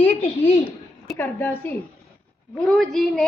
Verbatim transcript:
ਠੀਕ ਹੀ ਕਰਦਾ ਸੀ। ਗੁਰੂ ਜੀ ਨੇ